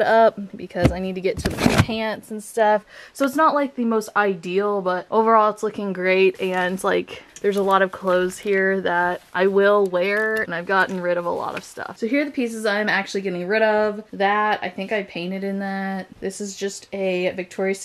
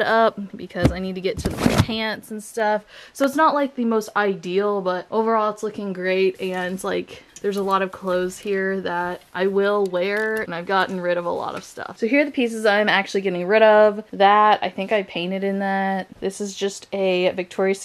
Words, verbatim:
up because I need to get to my pants and stuff. So it's not like the most ideal, but overall it's looking great. And like there's a lot of clothes here that I will wear, and I've gotten rid of a lot of stuff. So here are the pieces I'm actually getting rid of. That, I think I painted in that. This is just a Victoria's